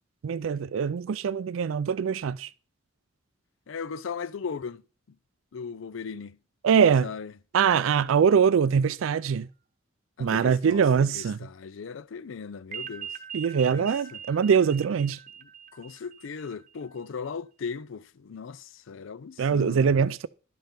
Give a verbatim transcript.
Me entende? Eu não curtia muito ninguém, não. Todos meio chatos. É, eu gostava mais do Logan, do Wolverine. É. Sabe? A, a, a Ororo, a Tempestade. A Tempestade, nossa, a Maravilhosa. Tempestade era tremenda, meu Deus. E ela Nossa, é uma deusa, literalmente. com certeza. Pô, controlar o tempo, nossa, era algo É, os os insano. elementos.